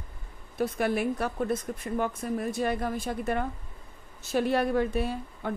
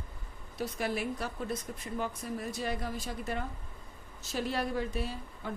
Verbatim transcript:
तो उसका लिंक आपको डिस्क्रिप्शन बॉक्स में मिल जाएगा हमेशा की तरह। चलिए आगे बढ़ते हैं और